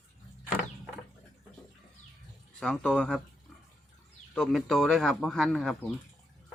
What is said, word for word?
สองตัวครับต้มเป็นโตเลยครับเพราะหั่นนะครับผม